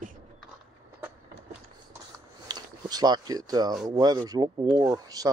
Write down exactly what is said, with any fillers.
Looks like it. Uh, the weather's wore some.